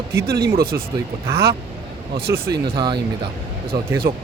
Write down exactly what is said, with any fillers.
뒤틀림으로 쓸 수도 있고 다 쓸 수 있는 상황입니다. 그래서 계속